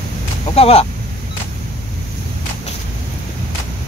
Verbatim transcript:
Không cầm à?